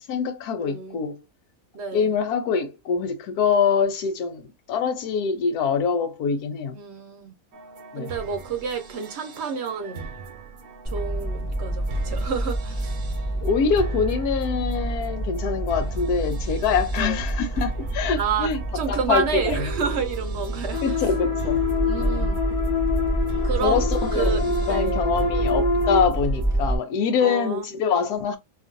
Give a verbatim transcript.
생각하고 있고 네. 게임을 하고 있고 이제 그것이 좀 떨어지기가 어려워 보이긴 해요. 음, 근데 네. 뭐 그게 괜찮다면 좋은 거죠, 그렇죠? 오히려 본인은 괜찮은 것 같은데 제가 약간 아, 좀 그만해 이런 건가요? 그쵸 그쵸. 음, 저로서는 그, 그런 네. 경험이 없다 보니까 일은 어. 집에 와서는